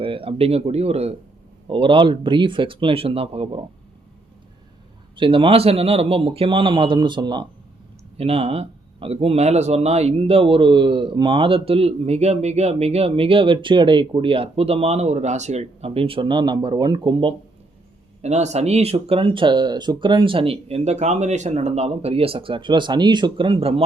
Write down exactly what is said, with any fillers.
அப்படிங்கக்கூடிய ஒரு overall brief explanation தான் பார்க்க போகிறோம். ஸோ இந்த மாதம் என்னென்னா ரொம்ப முக்கியமான மாதம்னு சொல்லலாம். ஏன்னா அதுக்கும் மேலே சொன்னால் இந்த ஒரு மாதத்தில் மிக மிக மிக மிக வெற்றி அடையக்கூடிய அற்புதமான ஒரு ராசிகள் அப்படின்னு சொன்னால் நம்பர் ஒன் கும்பம். ஏன்னா சனி சுக்கிரன் ச சுக்கிரன் சனி எந்த காம்பினேஷன் நடந்தாலும் பெரிய சக்ஸஸ். ஆக்சுவலாக சனி சுக்கிரன் பிரம்மா